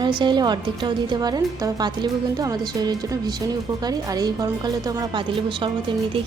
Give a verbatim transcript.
আপনারা চাইলে অর্ধেকটাও দিতে পারেন। তবে পাতিলেবু কিন্তু আমাদের শরীরের জন্য ভীষণই উপকারী, আর এই গরমকালে তো আমরা পাতিলেবুর শরবত এমনিতেই